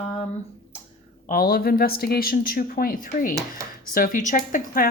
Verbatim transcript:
um, all of Investigation two point three. So if you check the class